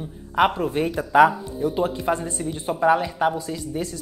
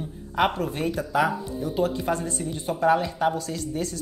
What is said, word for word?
Aproveita, tá? Eu tô aqui fazendo esse vídeo só para alertar vocês desses